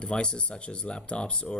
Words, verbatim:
devices such as laptops or